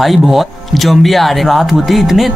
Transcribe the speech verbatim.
भाई बहुत ज़ॉम्बी आ रहे, रात होती इतने